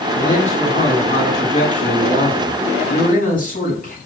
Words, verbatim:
an extra height of high trajectory. Well, you're in a sort of